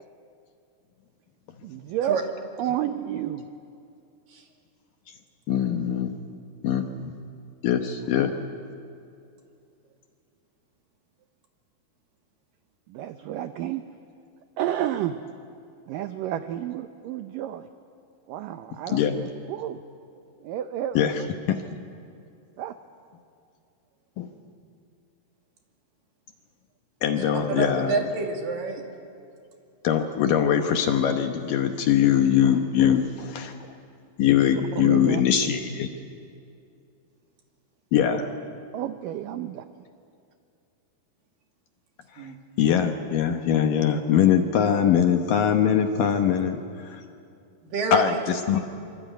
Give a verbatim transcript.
Just on you. Mm-hmm. Mm-hmm. Yes, yeah. That's what I came. That's what I came with. Ooh, joy. Wow. I don't yeah. Know. It, it, yeah. Ah. And don't, yeah. That is right. Don't don't wait for somebody to give it to you. You you you you initiate it. Yeah. Okay, I'm done. Yeah, yeah, yeah, yeah. Minute by minute by minute by minute. Very. All right, this.